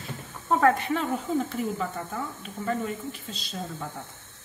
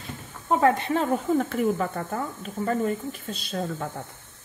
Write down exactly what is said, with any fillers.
ومن بعد حنا نروحو نقليو البطاطا. دوك من بعد نوريكم كيفاش البطاطا.